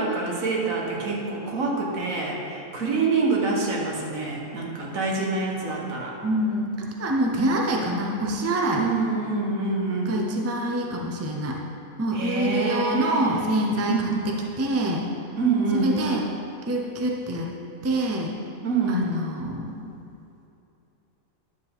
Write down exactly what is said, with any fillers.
からセーターって結構怖くてクリーニング出しちゃいますね。なんか大事なやつだったら、うん、あとはもう手洗いかな、押し洗いが一番いいかもしれない。もうビール用の洗剤買ってきて、うんうん、それでキュッキュッてやって、うん、あの